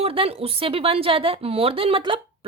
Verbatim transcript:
more than उससे भी one ज्यादा है, मोर देन मतलब